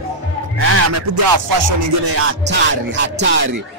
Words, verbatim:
Eh, amekuja fashion nyingine hatari, hatari.